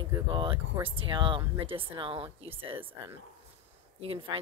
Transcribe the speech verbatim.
Google like horsetail medicinal uses, and you can find